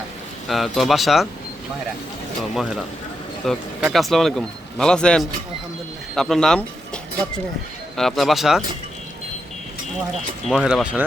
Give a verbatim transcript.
তোমার বাসা? মহেরা। ও মহেরা। তো কাকা আসসালামু আলাইকুম, ভালো আছেন? আলহামদুলিল্লাহ। আপনার নাম? আর আপনার বাসা? মহেরা। মহেরা বাসা না?